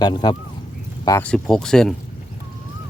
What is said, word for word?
กันครับปากสิบหกเซน